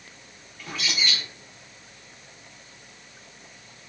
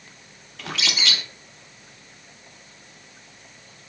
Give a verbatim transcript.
(no speech)